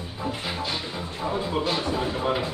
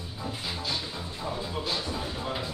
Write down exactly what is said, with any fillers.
Oggi qualcuno si deve chiamare